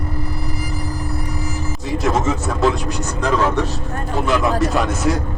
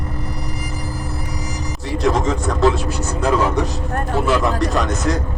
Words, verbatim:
Deyince bugün sembolleşmiş isimler vardır. Bunlardan bir tanesi